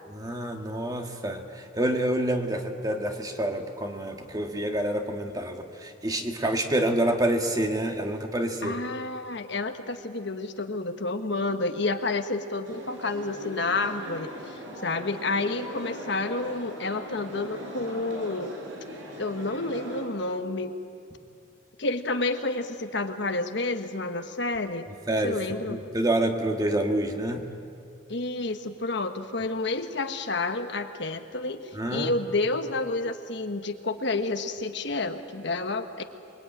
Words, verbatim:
Ah, nossa. Eu, eu lembro dessa, dessa história, quando- porque eu vi a galera comentava. E, e ficava esperando ela aparecer, né? Ela nunca apareceu. Ah, ela que tá se vingando de todo mundo, eu tô amando. E apareceu eles todos enforcados assim na árvore, sabe? Aí começaram, ela tá andando com, eu não lembro o nome, que ele também foi ressuscitado várias vezes lá na série. Você Sério, lembra? sim. Toda hora pro Deus da Luz, né? Isso, pronto. Foram eles que acharam a Kathleen e o Ah, Deus da luz, assim, indicou pra ele ressuscite ela, que ela